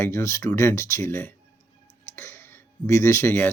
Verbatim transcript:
একজন স্টুডেন্ট ছিলে, বিদেশে গেছে।